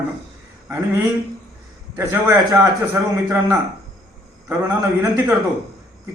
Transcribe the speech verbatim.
आणि मी त्याच्या वयाच्या आजच्या सर्व मित्रांना तरुणांना विनंती करतो